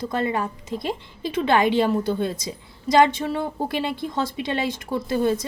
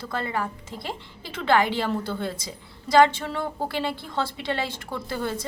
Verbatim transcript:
গতকাল রাত থেকে একটু ডায়রিয়া মতো হয়েছে, যার জন্য ওকে নাকি হসপিটালাইজড করতে হয়েছে।